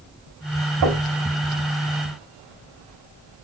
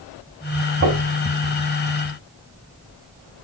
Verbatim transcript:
(no speech)